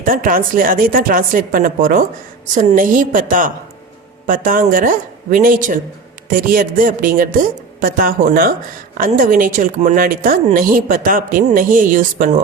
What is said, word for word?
தான் டிரான்ஸ்லே அதை தான் டிரான்ஸ்லேட் பண்ண போகிறோம். ஸோ நஹி பதா, பதாங்கிற வினைச்சொல் தெரியறது அப்படிங்கிறது பதா ஹோனா, அந்த வினைச்சொலுக்கு முன்னாடி தான் நஹி பதா அப்படின்னு நஹியை யூஸ் பண்ணுவோம்.